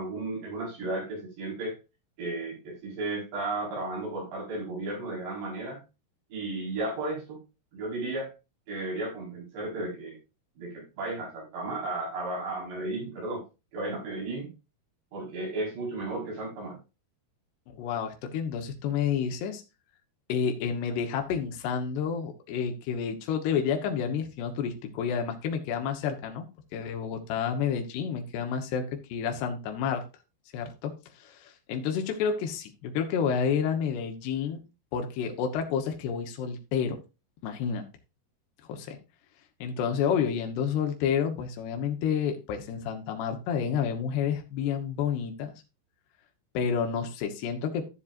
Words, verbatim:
un- es una ciudad que se siente que, que sí se está trabajando por parte del gobierno de gran manera y ya por esto yo diría que debería convencerte de que, de que vayas a, Santa Ma- a, a, a Medellín, perdón, que vayas a Medellín porque es mucho mejor que Santa Marta. Wow, esto que entonces tú me dices eh, eh, me deja pensando eh, que de hecho debería cambiar mi destino turístico y además que me queda más cerca, ¿no? Porque de Bogotá a Medellín me queda más cerca que ir a Santa Marta, ¿cierto? Entonces yo creo que sí, yo creo que voy a ir a Medellín porque otra cosa es que voy soltero, imagínate, José. Entonces, obvio, yendo soltero, pues obviamente, pues en Santa Marta deben haber mujeres bien bonitas, pero no sé, siento que